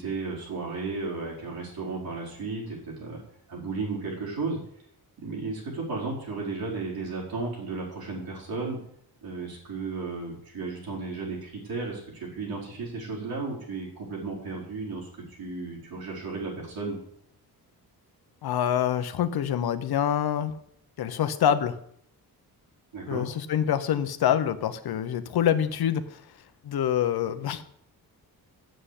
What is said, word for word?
Heu, soirée, heu, avec un restaurant par la suite et peut-être, heu, un bowling ou quelque chose. Mais est-ce que toi, par exemple, tu aurais déjà des des attentes de la prochaine personne? Heu, est-ce que, heu, tu as justement déjà des critères? Est-ce que tu as pu identifier ces choses-là ou tu es complètement perdu dans ce que tu tu rechercherais de la personne? Heu, je crois que j'aimerais bien qu'elle soit stable, que ce D'accord. soit une personne stable parce que j'ai trop l'habitude de